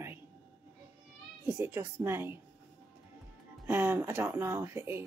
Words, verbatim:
Is it just me? Um, I don't know if it is.